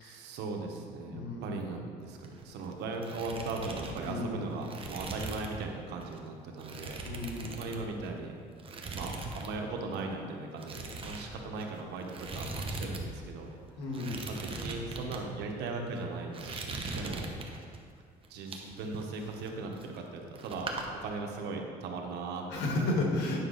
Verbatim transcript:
そうですね、やっぱりなんですかね、その大学終わった後にやっぱり遊ぶのがもう当たり前みたいな感じになってたので、まあ、今みたいに、まあ、あんまやることないのみたいな感じで、まあ、仕方ないからバイトとかまあしてるんですけど、まあ、別にそんなのやりたいわけじゃないんですけど、自分の生活良くなってるかって言ったら、ただお金がすごい貯まるなーって